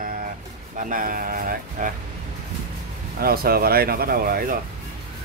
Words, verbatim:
à, bạn là à, bắt đầu sờ vào đây nó bắt đầu lấy rồi.